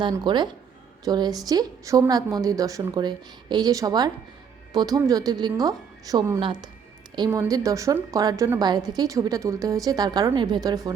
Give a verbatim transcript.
দান করে চলে এসেছি সোমনাথ মন্দির দর্শন করে। এই যে সবার প্রথম জ্যোতির্লিঙ্গ সোমনাথ, এই মন্দির দর্শন করার জন্য বাইরে থেকেই ছবিটা তুলতে হয়েছে, তার কারণ এর ভেতরে ফোন